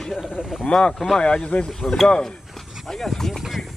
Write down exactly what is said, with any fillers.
Come on, come on, y'all. Just let's, let's go. I got this.